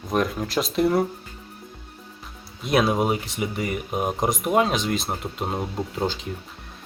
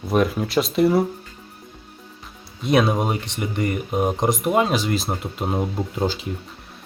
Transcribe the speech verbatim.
верхню частину. Є невеликі сліди користування, звісно, тобто ноутбук трошки